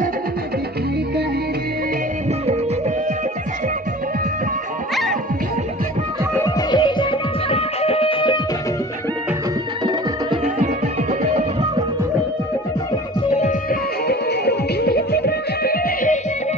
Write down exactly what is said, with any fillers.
(no speech)